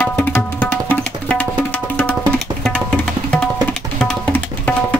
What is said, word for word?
(no speech)